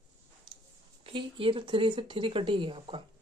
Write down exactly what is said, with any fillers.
कि ये तो थ्री से थ्री कट ही गया आपका।